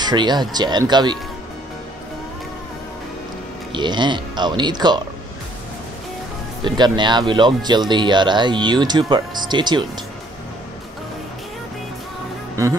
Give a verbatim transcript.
श्रेया जैन का भी। ये हैं अवनीत कौर, तो इनका नया व्लॉग जल्दी ही आ रहा है यूट्यूब पर, स्टे ट्यून्ड।